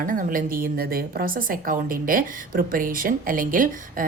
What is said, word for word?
ആണ് നമ്മൾ എന്ത് ചെയ്യുന്നത് പ്രോസസ് അക്കൗണ്ടിൻ്റെ പ്രിപ്പറേഷൻ അല്ലെങ്കിൽ